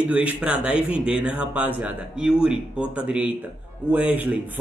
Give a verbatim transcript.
do ex pra dar e vender, né, rapaziada? Yuri, ponta direita. Wesley,